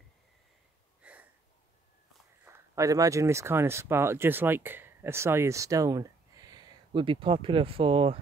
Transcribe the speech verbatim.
I'd imagine this kind of spot, just like Asayas stone, would be popular for